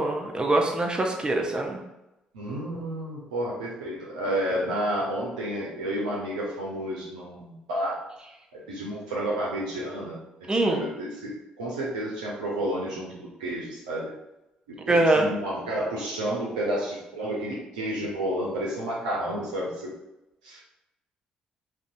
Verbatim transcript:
Eu gosto na churrasqueira, sabe? Hum, porra, perfeito. Eh, na ontem eu e uma amiga fomos num bar, aí pedimos um frango à parmegiana, a gente Hum, esse com certeza tinha provolone junto do queijo, sabe. E putz, aham. um a cara puxando o pedaço de frango, aquele queijo enrolando, parecia um macarrão, sabe, você